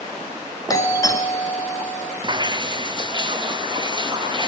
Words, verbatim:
(no speech)